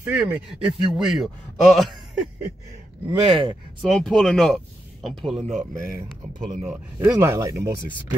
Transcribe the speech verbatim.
Feel me, if you will. Uh, man, so I'm pulling up. I'm pulling up, man. I'm pulling up. It is not like the most expensive.